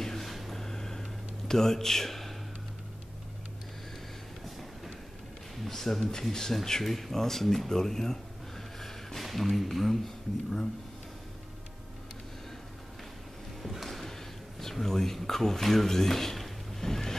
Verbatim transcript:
Dutch in the seventeenth century. Well, that's a neat building, huh? I mean, room, neat room. It's a really cool view of the